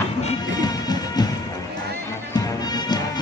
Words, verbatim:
(no speech)